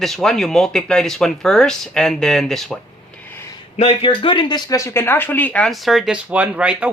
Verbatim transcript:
this one, you multiply this one first, and then this one. Now, if you're good in this class, you can actually answer this one right away.